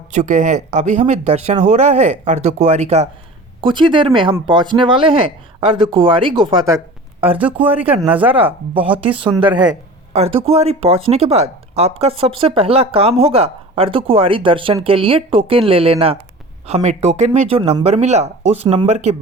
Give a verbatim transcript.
चुके हैं। अभी हमें दर्शन हो रहा है अर्धकुंवारी का। कुछ ही देर में हम पहुंचने वाले हैं अर्धकुंवारी गुफा तक। अर्धकुंवारी का नज़ारा बहुत ही सुंदर है। अर्धकुंवारी पहुंचने के बाद आपका सबसे पहला काम होगा अर्धकुंवारी दर्शन के लिए टोकन ले लेना। हमें टोकन में जो नंबर मिला उस नंबर के